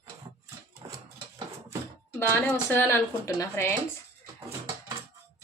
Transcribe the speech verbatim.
బాగానే వస్తుందని అనుకుంటున్నా ఫ్రెండ్స్.